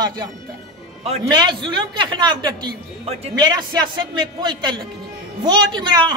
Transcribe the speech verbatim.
जानता है। मैं जुल्म के खिलाफ डटी हूँ, मेरा सियासत में कोई तल्लुक नहीं। वोट इमरान